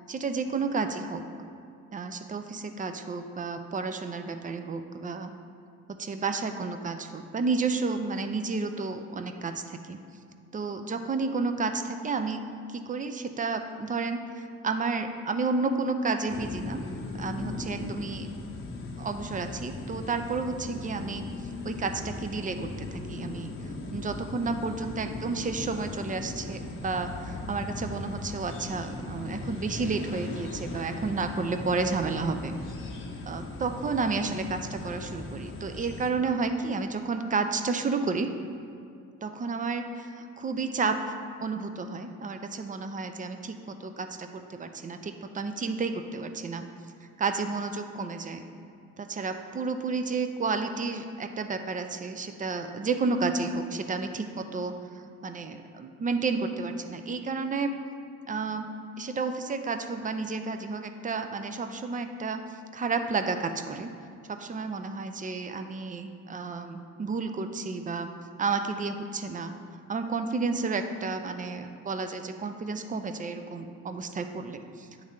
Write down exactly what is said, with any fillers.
সেটা যেকোনো কাজই হোক। আ সেটা অফিসের কাজ হোক বা পড়াশোনার ব্যাপারে হোক বা হচ্ছে বাসার কোনো কাজ হোক বা নিজস্ব মানে নিজেরও তো অনেক কাজ থাকে। তো যখনই কোনো কাজ থাকে আমি কি করি সেটা ধরেন আমার আমি অন্য কোনো কাজে বিজি না। আমি হচ্ছে একদমই অবসর আছি। তো তারপরেও হচ্ছে গিয়ে আমি ওই কাজটাকে ডিলে করতে থাকি। আমি যতক্ষণ না পর্যন্ত একদম শেষ সময় চলে আসছে বা আমার কাছে মনে হচ্ছে ও আচ্ছা আ এখন বেশি লেট হয়ে গিয়েছে বা এখন না করলে পরে ঝামেলা হবে। আ তখন আমি আসলে কাজটা করা শুরু করি। তো এর কারণে হয় কি আমি যখন কাজটা শুরু করি তখন আমার খুবই চাপ অনুভূত হয়। আমার কাছে মনে হয় যে আমি ঠিকমতো কাজটা করতে পারছি না। ঠিকমতো আমি চিন্তাই করতে পারছি না। কাজে মনোযোগ কমে যায়। তাছাড়া পুরোপুরি যে কোয়ালিটির একটা ব্যাপার আছে সেটা যেকোনো কাজেই হোক সেটা আমি ঠিকমতো মানে মেইনটেইন করতে পারছি না। এই কারণে আ সেটা অফিসের কাজ হোক বা নিজের কাজই হোক একটা মানে সবসময় একটা খারাপ লাগা কাজ করে। সবসময় মনে হয় যে আমি আ ভুল করছি বা আমাকে দিয়ে হচ্ছে না। আমার কনফিডেন্স এরও একটা মানে বলা যায় যে কনফিডেন্স কমে যায় এরকম অবস্থায় পড়লে।